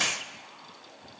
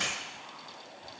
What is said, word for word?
(no speech)